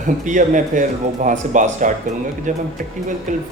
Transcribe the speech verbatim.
P अब मैं फिर वो वहाँ से बात स्टार्ट करूँगा कि जब हम टेक्निकल